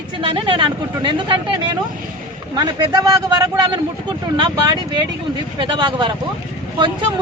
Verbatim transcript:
ఇచ్చిందని నేను అనుకుంటున్నాను. ఎందుకంటే నేను మన పెద్దవాగు వరకు కూడా ఆమెను ముట్టుకుంటున్నా, బాడీ వేడిగా ఉంది పెద్దవాగు వరకు కొంచెం